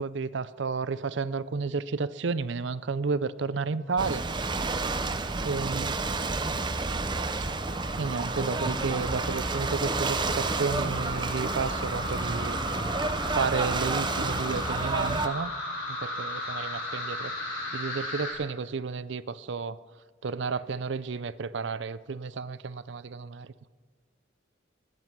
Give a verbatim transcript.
probabilità, sto rifacendo alcune esercitazioni, me ne mancano due per tornare in pari e, e niente, dopo che dopo che finito queste esercitazioni vi passo di fare le ultime due che mi mancano, perché sono rimasto indietro di due esercitazioni, così lunedì posso tornare a pieno regime e preparare il primo esame che è matematica numerica.